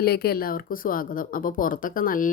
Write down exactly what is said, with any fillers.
ിലേക്ക് എല്ലാവർക്കും സ്വാഗതം. അപ്പോൾ പുറത്തൊക്കെ നല്ല